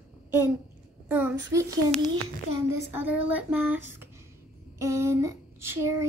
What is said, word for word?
in um, Sweet Candy and this other lip mask in Cherry.